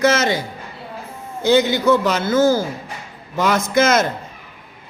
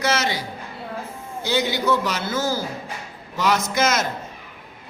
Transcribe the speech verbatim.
कर, एक लिखो भानु, भास्कर।